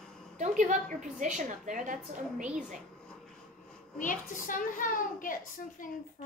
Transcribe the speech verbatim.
Don't give up your position up there. That's amazing. We have to somehow get something from